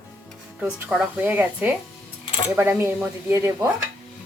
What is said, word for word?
Toast করা হয়ে গেছে। এবার আমি এর মধ্যে দিয়ে দেব